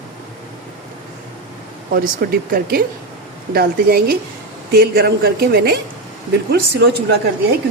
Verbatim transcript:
और इसको डिप करके डालते जाएंगे। तेल गरम करके मैंने बिल्कुल स्लो चूल्हा कर दिया है।